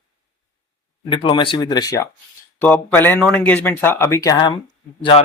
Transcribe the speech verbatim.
Diplomacy with Russia. तो अब पहले नॉन एंगेजमेंट था, अभी क्या है हम जा